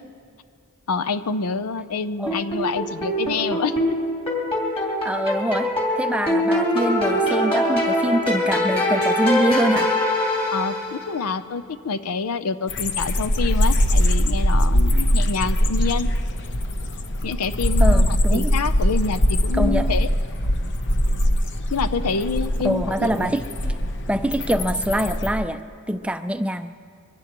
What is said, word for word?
Ờ, anh không nhớ tên anh nhưng mà anh chỉ nhớ tên em. Ờ đúng rồi. Thế bà bà thiên về xem các cái phim tình cảm đời thường của Jimmy hơn hả? Ờ, cũng chắc là tôi thích mấy cái yếu tố tình cảm trong phim ấy, tại vì nghe nó nhẹ nhàng tự nhiên. Những cái phim ờ, tình khác của bên Nhật thì cũng công nhận thế. Nhưng mà tôi thấy phim Ồ, hóa ra là bà thích bà thích cái kiểu mà slice of life à, tình cảm nhẹ nhàng.